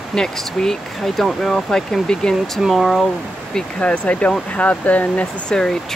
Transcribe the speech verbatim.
next week. I don't know if I can begin tomorrow because I don't have the necessary